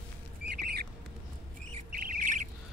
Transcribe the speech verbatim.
(no speech)